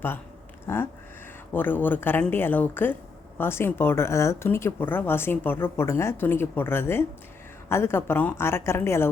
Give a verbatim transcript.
பா ஒரு ஒரு கரண்டி அளவுக்கு வாஷிங் பவுடர், அதாவது துணிக்கு போடுற வாஷிங் பவுடர் போடுங்க, துணிக்கு போடுறது. அதுக்கப்புறம் அரை கரண்டி அளவு